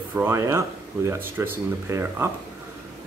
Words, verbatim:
fry out without stressing the pear up.